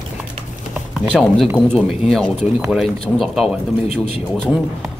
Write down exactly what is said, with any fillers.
你像我们这个工作，每天要我昨天回来从早到晚都没有休息，我从